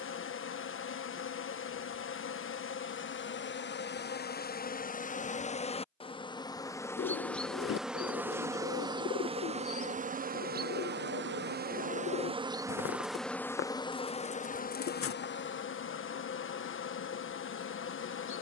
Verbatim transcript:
(no speech)